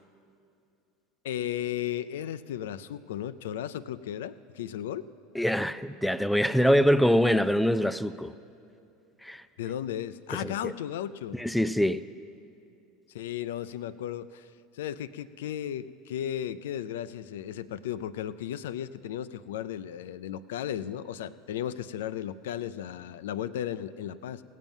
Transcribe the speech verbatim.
Eh, era este Brazuco, ¿no? Chorazo creo que era, que hizo el gol. Ya, ya te voy a, te la voy a ver como buena, pero no es Brazuco. ¿De dónde es? Ah, Entonces, ya. Gaucho, Gaucho. Sí, sí, sí. Sí, no, sí me acuerdo. ¿Sabes qué, qué, qué, qué, qué desgracia ese, ese partido? Porque lo que yo sabía es que teníamos que jugar de, de locales, ¿no? O sea, teníamos que cerrar de locales, la, la vuelta era en, en La Paz.